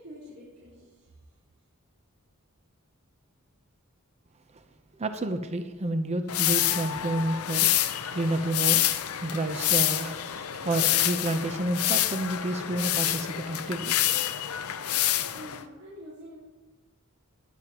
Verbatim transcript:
Absolutely. I mean, youth lead campaign for clean up, you know, drives uh, or tree plantation inspire communities to you know, participate actively.